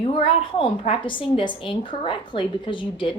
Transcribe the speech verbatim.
You were at home practicing this incorrectly because you didn't